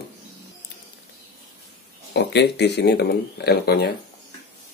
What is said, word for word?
Oke, di sini teman elko-nya.